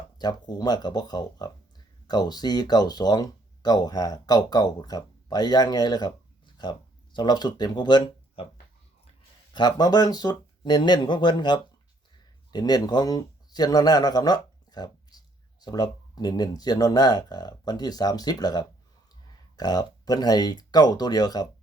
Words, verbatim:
จับคู่มากกับพวกเขาครับเก้าสี่เก้าสองเก้าห้าเก้าเก้าครับไปย่างไงเลยครับครับสำหรับสุดเต็มของเพิ่นครับครับมาเบิ้งสุดเน้นๆของเพิ่นครับเน้นๆของเซียนนอนหน้าเนาะครับเนาะครับสำหรับเน้นๆเซียนนอนหน้ากับวันที่สามสิบแหละครับกับเพิ่นให้เก้าตัวเดียวครับ